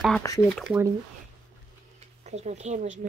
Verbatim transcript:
actually a twenty because my camera's not.